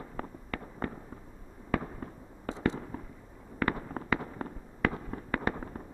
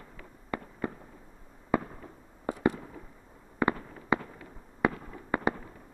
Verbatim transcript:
(no speech)